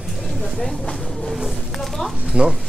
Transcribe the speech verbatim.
No.